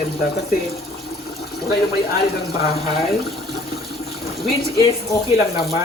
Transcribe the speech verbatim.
Kasi wala yung may-ari ng bahay, which is okay lang naman.